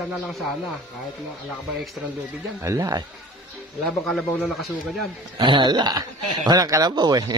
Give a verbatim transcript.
na lang sana, kahit na ala ka ba extra ng lobby dyan? Ala eh. Wala bang kalabaw na nakasuka dyan? Ala. Walang kalabaw eh.